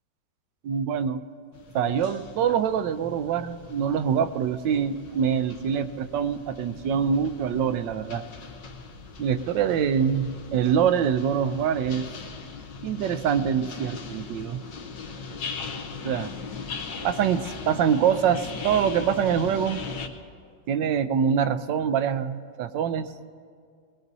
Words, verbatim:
Bueno, o sea, yo todos los juegos de God of War no los he jugado, pero yo sí, me, sí le he prestado atención mucho al lore, la verdad. La historia de el lore del God of War es interesante en cierto sentido. O sea, pasan, pasan cosas, todo lo que pasa en el juego tiene como una razón, varias razones,